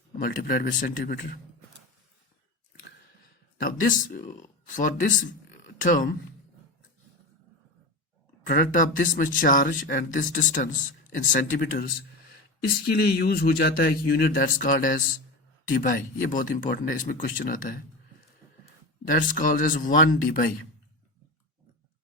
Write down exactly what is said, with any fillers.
multiplied by centimeter. Now this, for this term, product of this much charge and this distance in centimeters, इसके लिए use हो जाता है unit that's called as Debye. ये बहुत important है, इसमें क्वेश्चन आता है. That's called as one Debye.